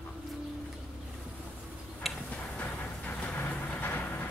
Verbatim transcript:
(no speech)